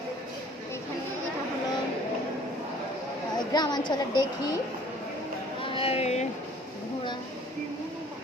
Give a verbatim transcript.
এখানে এটা হলো গ্রামাঞ্চলের দেখি আর ঘোড়া